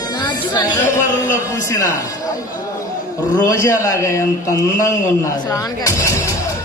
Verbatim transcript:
సరోవరంలో పూసిన రోజాలాగా ఎంత అందంగా ఉన్నారు.